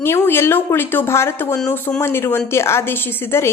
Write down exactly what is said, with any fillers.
ನೀವು ಎಲ್ಲೋ ಕುಳಿತು ಭಾರತವನ್ನು ಸುಮ್ಮನಿರುವಂತೆ ಆದೇಶಿಸಿದರೆ